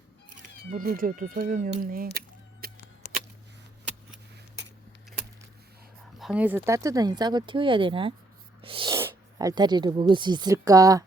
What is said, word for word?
물을 줘도 소용이 없네. 방에서 따뜻한 싹을 틔워야 되나? 알타리를 먹을 수 있을까?